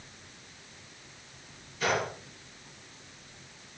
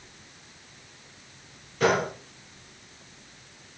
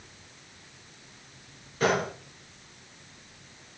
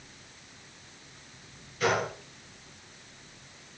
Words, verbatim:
(no speech)